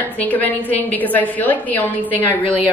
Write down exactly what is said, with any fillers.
think of anything because I feel like the only thing I really